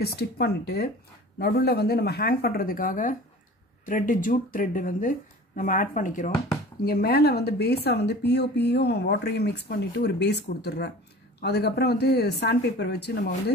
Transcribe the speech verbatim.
Stick பண்ணிட்டு நடுவுல வந்து நம்ம ஹேங் பண்றதுக்காக த்ரெட் ஜூட் த்ரெட் வந்து நம்ம ஆட் பண்ணிக்கிறோம். இங்க மேலே வந்து பேஸா வந்து பிஓபியும் வாட்டரையும் மிக்ஸ் பண்ணிட்டு ஒரு பேஸ் கொடுத்துறேன். அதுக்கு அப்புறம் வந்து சாண்ட் பேப்பர் வச்சு நம்ம வந்து